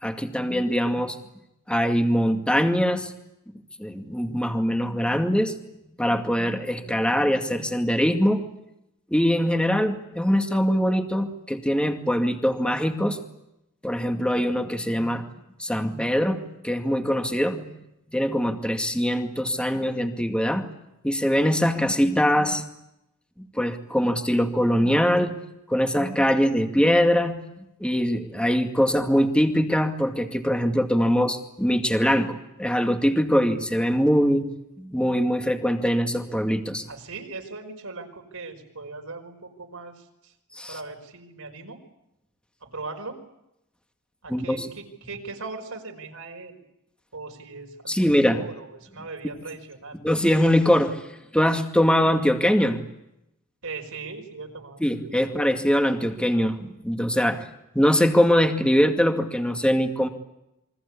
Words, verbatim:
Aquí también, digamos, hay montañas más o menos grandes para poder escalar y hacer senderismo. Y en general es un estado muy bonito que tiene pueblitos mágicos. Por ejemplo, hay uno que se llama San Pedro, que es muy conocido. Tiene como trescientos años de antigüedad y se ven esas casitas pues como estilo colonial, con esas calles de piedra, y hay cosas muy típicas porque aquí, por ejemplo, tomamos miche blanco. Es algo típico y se ve muy, muy, muy frecuente en esos pueblitos. ¿Ah, sí? ¿Eso de miche blanco qué es? ¿Podrías darme un poco más para ver si me animo a probarlo? ¿A qué, qué, qué, qué sabor se asemeja a él? ¿O si es sí, mira, licor, es una bebida tradicional? No, sí, es un licor. ¿Tú has tomado antioqueño? Eh, sí, sí, he tomado. Sí, es parecido al antioqueño. O sea, no sé cómo describírtelo porque no sé ni cómo